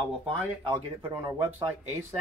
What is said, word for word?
I will find it. I'll get it put on our website ASAP.